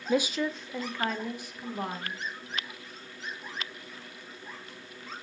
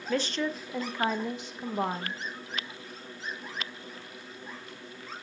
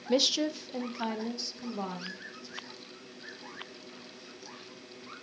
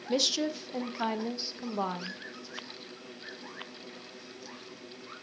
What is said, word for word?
Mischief and kindness combine.